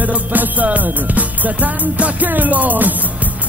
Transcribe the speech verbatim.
do pesar setenta kilos